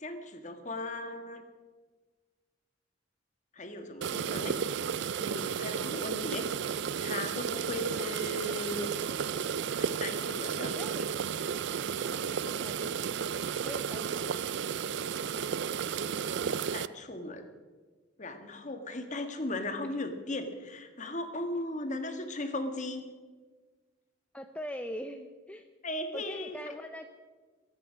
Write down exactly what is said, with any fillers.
这样子的话，还有什么可能呢？还有什么问题呢？它会不会是单一的呢？带出门，然后可以带出门，然后又有电，然后哦，难道是吹风机？啊，对，嘿我觉得你刚才嘿，问那